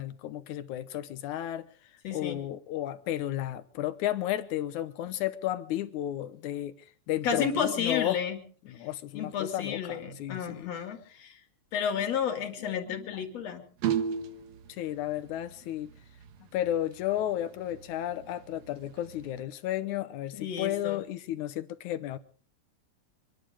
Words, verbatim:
como que se puede exorcizar, Sí, sí. o, o a- pero la propia muerte usa un concepto ambiguo de dentro Casi mío. No, imposible. no, eso es una cosa loca. Imposible. Sí, sí. Ajá. Pero bueno, excelente película. Sí, la verdad sí. Pero yo voy a aprovechar a tratar de conciliar el sueño, a ver si puedo, Listo. y si no siento que me va